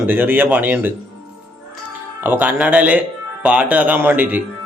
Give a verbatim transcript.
ചെറിയ പണിയുണ്ട്. അപ്പോൾ കന്നഡയിൽ പാട്ട് കേൾക്കാൻ വേണ്ടിയിട്ട്